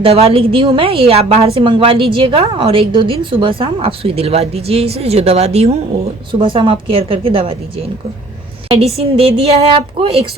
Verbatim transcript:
दवा लिख दी हूँ मैं, ये आप बाहर से मंगवा लीजिएगा और एक दो दिन सुबह शाम आप सुई दिलवा दीजिए। इसे जो दवा दी हूँ वो सुबह शाम आप केयर करके दवा दीजिए इनको। मेडिसिन दे दिया है आपको, एक